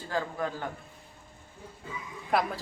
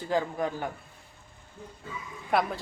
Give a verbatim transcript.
ਗਰਮ ਕਰਨ ਲੱਗ ਕੰਮ